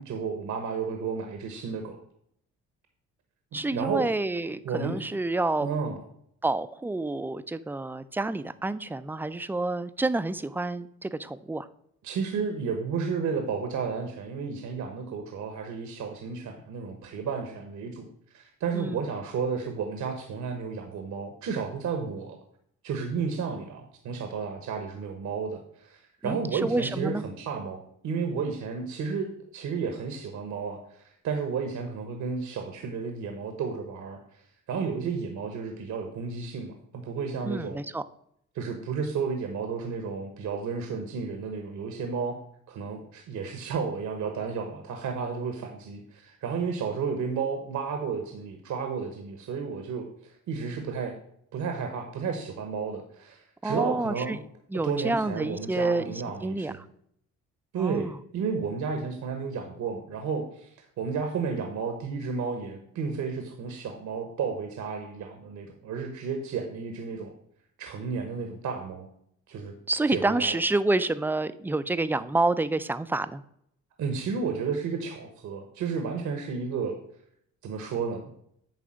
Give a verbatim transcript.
就我妈妈又会给我买一只新的狗。是因然后为可能我们是要嗯。保护这个家里的安全吗？还是说真的很喜欢这个宠物啊？其实也不是为了保护家里的安全，因为以前养的狗主要还是以小型犬的那种陪伴犬为主。但是我嗯。想说的是，我们家从来没有养过猫，至少是在我就是印象里啊，从小到大家里是没有猫的。然后嗯，是我以为什么呢？前其实很怕猫，因为我以前其实其实也很喜欢猫啊，但是我以前可能会跟小区里的野猫逗着玩儿。然后有一些野猫就是比较有攻击性嘛，它不会像那嗯，没种错。就是不是所有的野猫都是那种比较温顺近人的那种，有一些猫可能是也是像我一样比较胆小嘛，它害怕它就会反击。然后因为小时候有被猫挖过的经历、抓过的经历，所以我就一直是不太不太害怕、不太喜欢猫的。直到可哦，是能有多年这样的一前我们家些一领养了些经历啊。一只。哦。对，因为我们家以前从来没有养过嘛，然后我们家后面养猫，第一只猫也并非是从小猫抱回家里养的那种，而是直接捡了一只那种成年的那种大猫，就是所以当时给了我。是为什么有这个养猫的一个想法呢？嗯，其实我觉得是一个巧合，就是完全是一个怎么说呢？